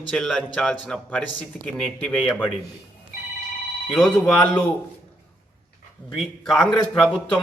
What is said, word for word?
చెల్లించాల్సిన పరిస్థితికి నెట్టివేయబడింది. ఈరోజు వాళ్ళు బి కాంగ్రెస్ ప్రభుత్వం